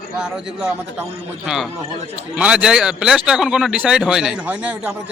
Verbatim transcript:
আরো যেগুলো আমাদের টাউনের মধ্যে হল আছে মানে যে প্লেসটা এখন কোনো ডিসাইড হয় নাই হয় না, ওটা আমরা